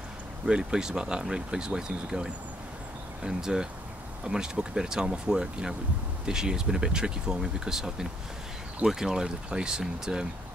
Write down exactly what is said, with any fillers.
Really pleased about that, and really pleased the way things are going. And uh, I've managed to book a bit of time off work. You know, this year's been a bit tricky for me because I've been working all over the place, and um,